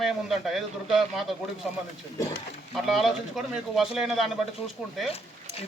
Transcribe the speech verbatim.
ఏముందంట ఏదో దుర్గా మాత గుడికి సంబంధించింది అట్లా ఆలోచించుకొని మీకు వసలైన దాన్ని బట్టి చూసుకుంటే ఈ